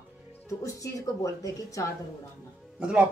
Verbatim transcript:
तो उस चीज को बोलते कि चादर उड़ाना। मतलब